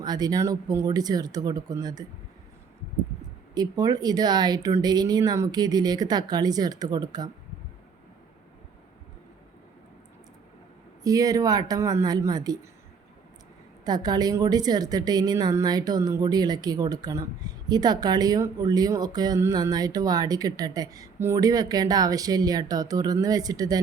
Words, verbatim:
അതിനാണ് ഉപ്പും കൂടി ചേർത്ത് കൊടുക്കുന്നത്. ഇപ്പോൾ ഇത് ആയിട്ടുണ്ട്. ഇനി നമുക്ക് ഇതിലേക്ക് തക്കാളി ചേർത്ത് കൊടുക്കാം. ഈ ഒരു വാട്ടം വന്നാൽ മതി. തക്കാളിയും കൂടി ചേർത്തിട്ട് ഇനി നന്നായിട്ട് ഒന്നും കൂടി ഇളക്കി കൊടുക്കണം. ഈ തക്കാളിയും ഉള്ളിയും ഒക്കെ ഒന്ന് നന്നായിട്ട് വാടി കിട്ടട്ടെ. മൂടി വെക്കേണ്ട ആവശ്യമില്ല കേട്ടോ. തുറന്ന് വെച്ചിട്ട് തന്നെ